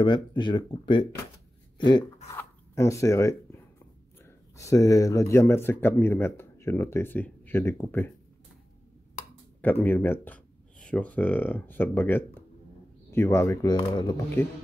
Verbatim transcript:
Je l'ai coupé et inséré. C'est le diamètre, c'est quatre millimètres. J'ai noté ici. J'ai découpé quatre millimètres sur ce, cette baguette qui va avec le, le paquet.